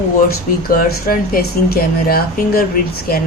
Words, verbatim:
Word speakers, front facing camera, fingerprint scanner.